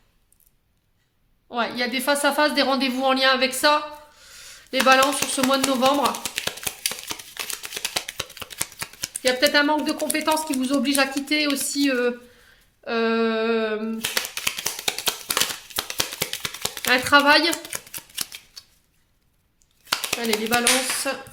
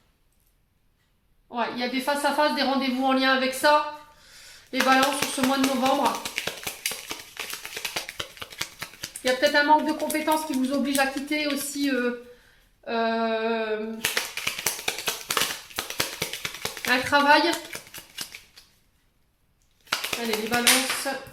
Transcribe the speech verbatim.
Ouais, il y a des face-à-face, des rendez-vous en lien avec ça. Les balances sur ce mois de novembre. Il y a peut-être un manque de compétences qui vous oblige à quitter aussi euh, euh, un travail. Allez, les balances.